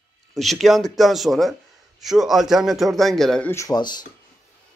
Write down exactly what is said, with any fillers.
Işık yandıktan sonra şu alternatörden gelen üç faz